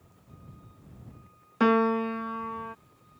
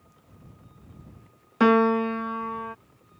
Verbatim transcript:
(no speech)